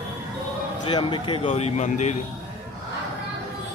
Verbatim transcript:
त्र्यंबके गौरी मंदिर